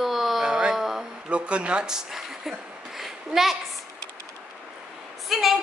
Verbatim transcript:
Alright. Local nuts. Next. Sineng.